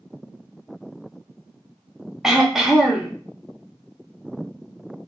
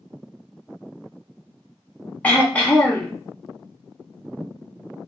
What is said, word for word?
(no speech)